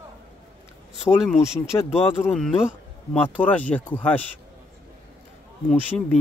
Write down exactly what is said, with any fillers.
соли мошинча ду ҳазору нӯҳ мотораш яку ҳашт мошин